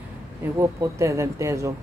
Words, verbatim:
Его potete dentezzo